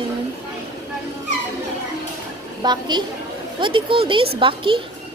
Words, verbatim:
Baki? What do you call this? Baki?